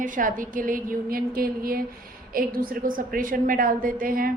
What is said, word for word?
शादी के लिए, यूनियन के लिए एक दूसरे को सेपरेशन में डाल देते हैं।